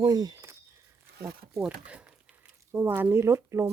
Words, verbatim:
โอ้ยเราก็ปวดเมื่อวานนี้รถล้ม